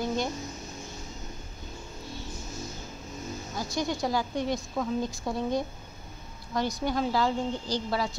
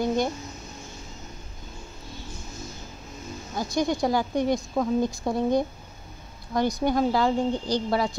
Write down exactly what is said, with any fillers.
देंगे। अच्छे से चलाते हुए इसको हम मिक्स करेंगे और इसमें हम डाल देंगे एक बड़ा